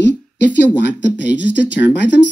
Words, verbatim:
if you want the pages to turn by themselves.